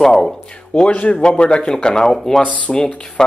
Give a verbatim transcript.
Pessoal, hoje vou abordar aqui no canal um assunto que faz